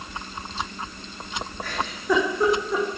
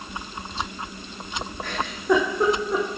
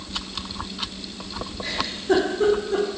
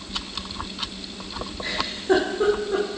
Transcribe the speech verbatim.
(no speech)